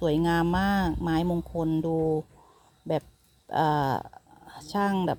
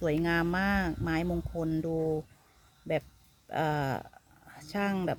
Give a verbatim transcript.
สวยงามมากไม้มงคลดูแบบช่างแบบ